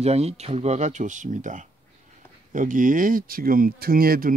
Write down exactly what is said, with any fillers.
굉장히 결과가 좋습니다. 여기 지금 등에 두는